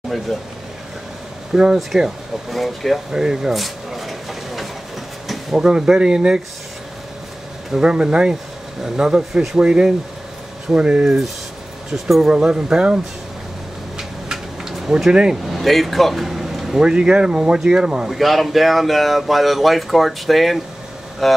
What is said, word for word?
Measure. Put it on the scale. I'll put it on the scale? There you go. Welcome to Betty and Nick's, November ninth. Another fish weighed in. This one is just over eleven pounds. What's your name? Dave Cook. Where'd you get him and what'd you get him on? We got him down uh, by the lifeguard stand.